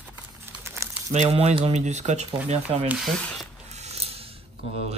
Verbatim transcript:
Mais au moins ils ont mis du scotch pour bien fermer le truc. Qu'on va ouvrir.